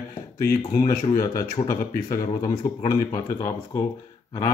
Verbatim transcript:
तो ये घूमना शुरू हो जाता है। छोटा सा पीस अगर हो तो हम इसको पकड़ नहीं पाते, तो आप इसको आराम